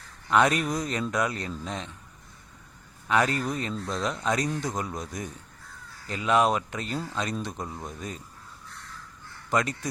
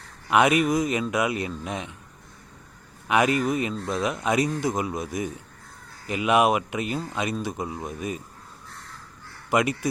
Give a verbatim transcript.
அறிவு என்றால் என்ன? அறிவு என்பதால் அறிந்து கொள்வது, எல்லாவற்றையும் அறிந்து கொள்வது. படித்து